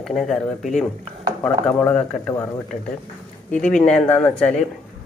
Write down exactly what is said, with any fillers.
പിന്നെ കറിവേപ്പിലയും ഉണക്കമുളകൊക്കെ ഇട്ട് വറവിട്ടിട്ട് ഇത് പിന്നെ എന്താണെന്ന് വെച്ചാൽ